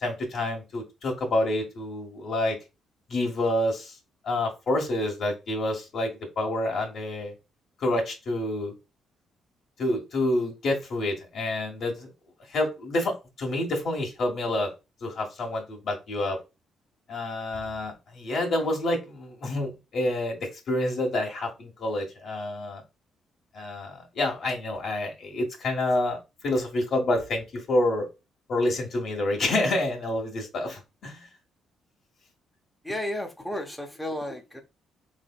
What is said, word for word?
time to time to talk about it, to like give us uh, forces that give us like the power and the courage to to to get through it, and that help defi- to me definitely helped me a lot to have someone to back you up. Uh yeah, that was like uh, the experience that I have in college. uh uh yeah, I know, I it's kind of philosophical, but thank you for for listening to me, Derek, and all of this stuff. Yeah, yeah, of course. I feel like